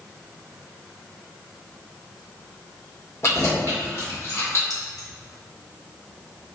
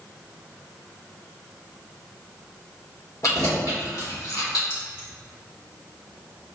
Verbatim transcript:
(no speech)